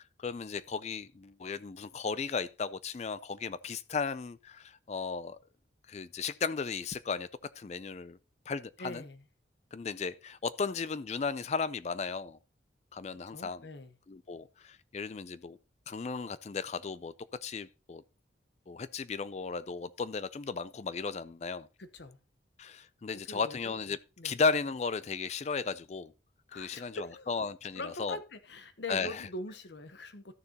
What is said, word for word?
그러면 이제 거기 뭐 예를 들면 무슨 거리가 있다고 치면 거기에 막 비슷한 어 그 이제 식당들이 있을 거 아니에요, 똑같은 메뉴를 팔드 파는? 예. 근데 인제 어떤 집은 유난히 사람이 많아요, 가면은 그쵸. 항상. 예. 그 뭐 예를 들면 인제 뭐 강릉 같은 데 가도 뭐 똑같이 뭐 뭐 횟집 이런 거라도 어떤 데가 좀 더 많고 막 이러잖아요. 그쵸. 근데 이제 저 같은 그리고 좀 경우는 이제 네. 기다리는 거를 되게 싫어해 가지고 그 시간이 좀 아까워하는 저랑 편이라서 똑같아. 네. 저도 예. 너무 싫어해요, 그런 거.